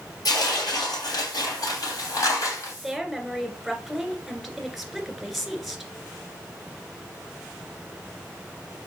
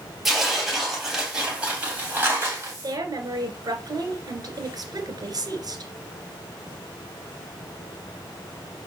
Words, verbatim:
Their memory abruptly and inexplicably ceased.